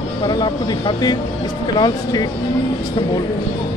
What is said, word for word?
पर आपको दिखाते हैं इस्तिकलाल स्ट्रीट इस्तांबुल।